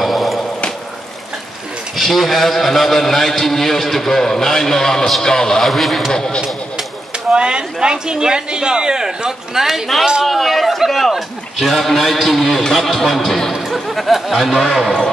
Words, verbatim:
She has another nineteen years to go. Now I know I'm a scholar. I read books. Go ahead. nineteen years to go. Year, not nineteen. nineteen years to go. She has nineteen years, not twenty. I know.